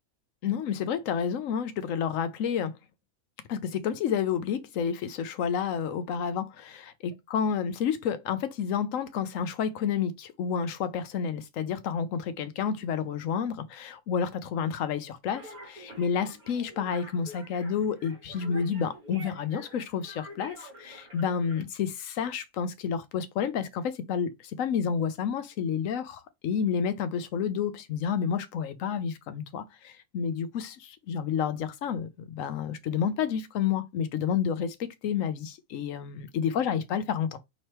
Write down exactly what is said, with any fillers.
Non, mais c'est vrai, tu as raison, hein, je devrais leur rappeler, heu, parce que c'est comme s'ils avaient oublié qu'ils avaient fait ce choix-là, heu, auparavant et quand, hem c'est juste qu'en fait, ils entendent quand c'est un choix économique ou un choix personnel. C'est-à-dire, tu as rencontré quelqu'un, tu vas le rejoindre ou alors tu as trouvé un travail sur place. Mais l'aspect, je pars avec mon sac à dos et puis je me dis: «Ben, on verra bien ce que je trouve sur place», ben, mmh, c'est ça, je pense, qui leur pose problème parce qu'en fait, c'est pas l c'est pas mes angoisses à moi, c'est les leurs et ils me les mettent un peu sur le dos parce qu'ils me disent: «Ah mais moi je pourrais pas vivre comme toi». Mais du coup, c c j'ai envie de leur dire ça, heu, ben, je te demande pas de vivre comme moi, mais je te demande de respecter ma vie et hem et des fois, j'arrive pas à le faire entendre.